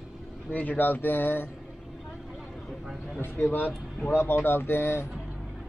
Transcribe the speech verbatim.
मिर्च डालते हैं, उसके बाद थोड़ा पाव डालते हैं,